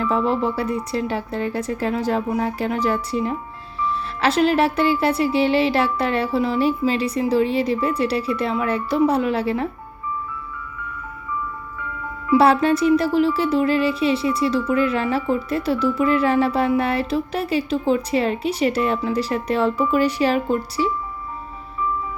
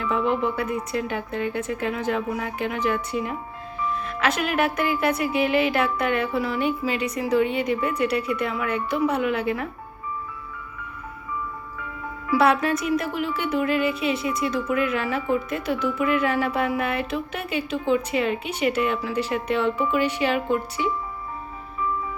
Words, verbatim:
বাবাও বকা দিচ্ছেন ডাক্তারের কাছে কেন যাব না, কেন যাচ্ছি না। আসলে ডাক্তারের কাছে গেলেই ডাক্তার এখন অনেক মেডিসিন ধরিয়ে দেবে, যেটা খেতে আমার একদম ভালো লাগে না। ভাবনা চিন্তাগুলোকে দূরে রেখে এসেছি দুপুরের রান্না করতে। তো দুপুরের রান্না বান্নায় টুকটাক একটু করছি আর কি, সেটাই আপনাদের সাথে অল্প করে শেয়ার করছি।